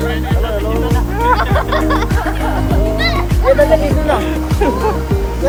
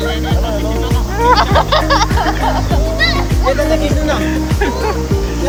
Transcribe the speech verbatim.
(no speech)